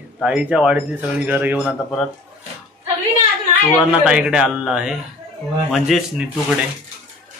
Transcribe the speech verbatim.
ताईच्या वाडीतली सगळी घरं घेऊन आता परत सुवर्ण ताईकडे आलेलो आहे, म्हणजेच नीतूकडे.